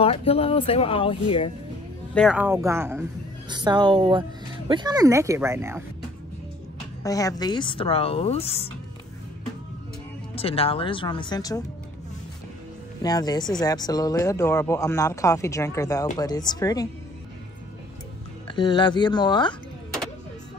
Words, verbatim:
Heart pillows, they were all here. They're all gone. So we're kind of naked right now. They have these throws. ten dollars, Room Essential. Now this is absolutely adorable. I'm not a coffee drinker though, but it's pretty. Love you more.